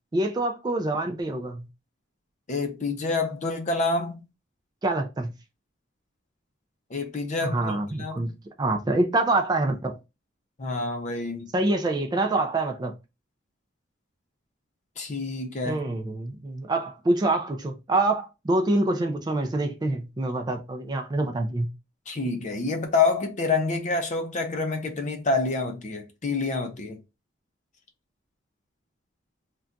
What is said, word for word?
ये तो आपको जबान पे ही होगा। एपीजे अब्दुल कलाम। क्या लगता है? एपीजे अब्दुल हाँ कलाम। बिल्कुल। हाँ तो इतना तो आता है मतलब। हाँ भाई। सही है सही है, इतना तो आता है मतलब। ठीक है। हम्म अब पूछो, आप पूछो आप दो तीन क्वेश्चन पूछो मेरे से, देखते हैं मैं बताता हूँ, ये आपने तो बता दिया। ठीक है, ये बताओ कि तिरंगे के अशोक चक्र में कितनी तालियां होती है, तीलियां होती है?